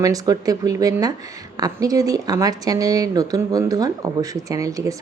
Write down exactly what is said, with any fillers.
Comments করতে ভুলবেন না। আপনি যদি আমার চ্যানেলের নতুন বন্ধু হন অবশ্যই চ্যানেলটিকে